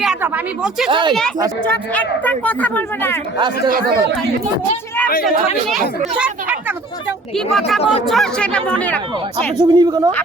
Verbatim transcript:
আমি বলছি একটা কথা বলবো না, কি কথা বলছো সেটা মনে রাখো।